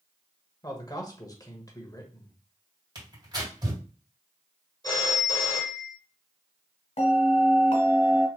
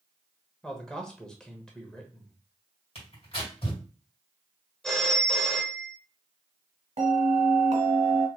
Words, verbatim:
how the Gospels came to be written.